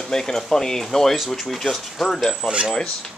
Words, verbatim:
making a funny noise, which we just heard that funny noise.